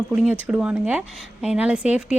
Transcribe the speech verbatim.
பிடிங்கி வச்சுக்கிடுவானுங்க. அதனால் சேஃப்டியாக